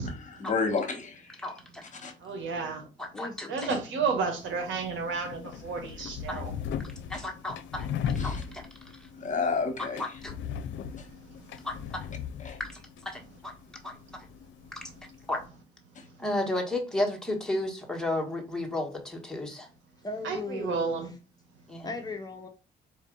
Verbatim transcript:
Very lucky. Oh yeah. There's a few of us that are hanging around in the forties still. Ah, okay. Uh, do I take the other two twos, or do I re-roll the two twos? Um, I'd re-roll them. Yeah. I'd re-roll them.